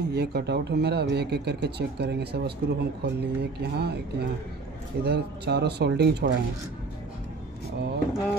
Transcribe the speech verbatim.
ये कटआउट है मेरा। अभी एक एक करके चेक करेंगे। सब स्क्रू हम खोल लिए, एक यहाँ एक यहाँ, इधर चारों सोल्डिंग छोड़ा है और